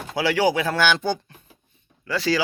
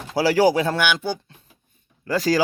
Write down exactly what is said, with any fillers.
พอเราโยกไปทำงานปุ๊บเหลือสี่